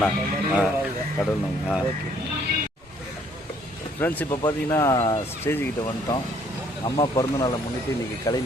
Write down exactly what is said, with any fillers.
கடல் நோங்க. ஃப்ரெண்ட்ஸ் இப்போ பார்த்தீங்கன்னா ஸ்டேஜுக்கிட்ட வந்துட்டோம். அம்மா பிறந்த நாளை முன்னிட்டு இன்றைக்கி கலை